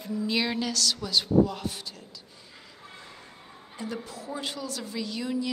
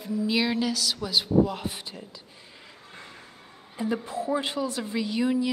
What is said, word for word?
nearness was wafted, and the portals of reunion